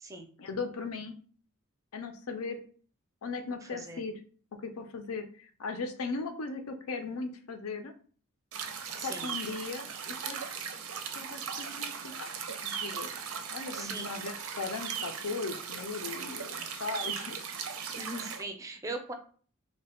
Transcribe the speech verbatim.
sim, Eu dou por mim a não saber onde é que me apetece fazer. ir, o que é que vou fazer. Às vezes tenho uma coisa que eu quero muito fazer, falta um Sim, dia e depois depois assim, digo, olha, vamos lá sim, ver restaurante, está coisa, comer e almoçar. sim. Eu